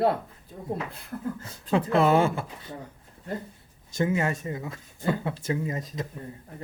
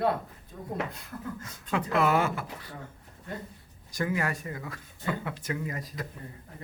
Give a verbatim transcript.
자, 조금 핀트가 자, 네? 정리하세요. 네? 정리하시라고. 네.